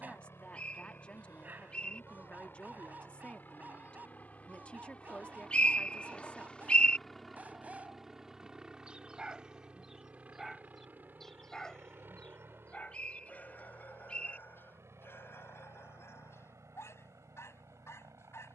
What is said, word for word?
asked that that gentleman had anything very jovial to say at the moment, and the teacher closed the exercises herself.